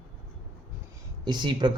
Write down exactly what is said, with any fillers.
इसी प्रकार